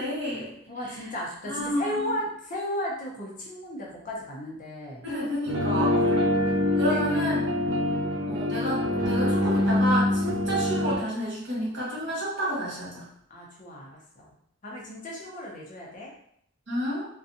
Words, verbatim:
네. 와 진짜 아쉽다. 진짜 아. 세우할 세우할 때 거의 친구인데 거기까지 갔는데. 그래 그니까. 그러면은 어, 내가 내가 조금 있다가 진짜 쉬운 걸 다시 내줄 테니까 좀만 쉬었다가 다시 하자. 아 좋아 알았어. 다음에 진짜 쉬운 걸로 내줘야 돼. 응?